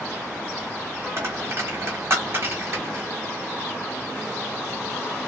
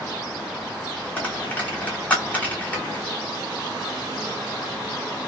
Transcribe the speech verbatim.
(no speech)